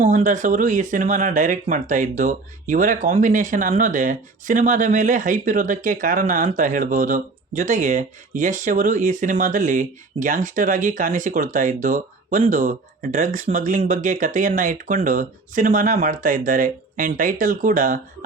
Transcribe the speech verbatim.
ಮೋಹನ್ ದಾಸ್ ಅವರು ಈ ಸಿನಿಮಾನ ಡೈರೆಕ್ಟ್ ಮಾಡ್ತಾ ಇದ್ದು ಇವರ ಕಾಂಬಿನೇಷನ್ ಅನ್ನೋದೇ ಸಿನಿಮಾದ ಮೇಲೆ ಹೈಪ್ ಇರೋದಕ್ಕೆ ಕಾರಣ ಅಂತ ಹೇಳ್ಬೋದು. ಜೊತೆಗೆ ಯಶ್ ಅವರು ಈ ಸಿನಿಮಾದಲ್ಲಿ ಗ್ಯಾಂಗ್ಸ್ಟರ್ ಆಗಿ ಕಾಣಿಸಿಕೊಳ್ತಾ ಇದ್ದು ಒಂದು ಡ್ರಗ್ ಸ್ಮಗ್ಲಿಂಗ್ ಬಗ್ಗೆ ಕಥೆಯನ್ನು ಇಟ್ಕೊಂಡು ಸಿನಿಮಾನ ಮಾಡ್ತಾ ಇದ್ದಾರೆ. ಆ್ಯಂಡ್ ಟೈಟಲ್ ಕೂಡ